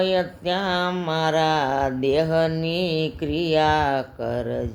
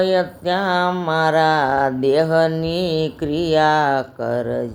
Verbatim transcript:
ત્યાં મારા દેહની ક્રિયા કરજે.